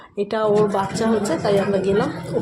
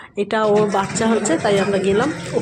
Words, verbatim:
এটা ওর বাচ্চা হচ্ছে, তাই আমরা গেলাম।